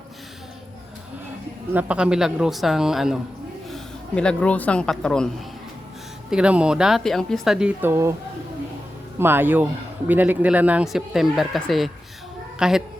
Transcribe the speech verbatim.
Napaka-milagrosang ano, milagrosang patron. Tignan mo, dati ang piyesta dito Mayo. Binalik nila ng September kasi kahit